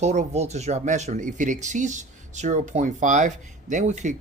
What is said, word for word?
total voltage drop measurement. If it exceeds zero point five, then we could